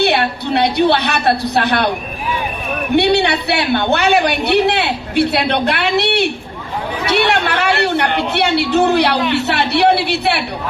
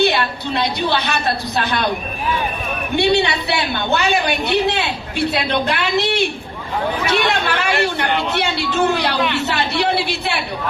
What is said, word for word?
Pia tunajua hata tusahau. Mimi nasema wale wengine vitendo gani? Kila mahali unapitia ni duru ya ufisadi. Hiyo ni vitendo.